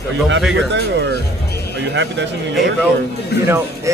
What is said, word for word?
Are you happy with that, or are you happy that's in New York? Hey, bro, or? You know.